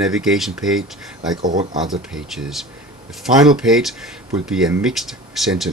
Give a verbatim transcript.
navigation page like all other pages. The final page will be a mixed sentence